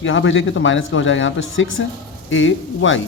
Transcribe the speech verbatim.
यहाँ भेजेंगे तो माइनस का हो जाएगा यहाँ पे सिक्स ए वाई,